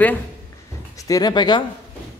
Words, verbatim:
Setirnya pegang.